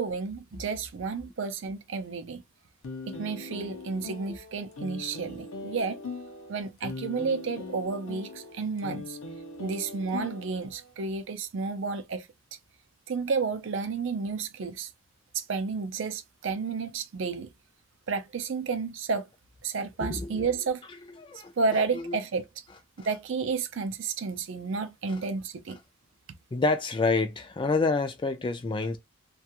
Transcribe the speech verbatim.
improving just one percent every day. It may feel insignificant initially, yet, when accumulated over weeks and months, these small gains create a snowball effect. Think about learning a new skills. Spending just ten minutes daily practicing can sur- surpass years of sporadic effect. The key is consistency, not intensity. That's right. Another aspect is mindset.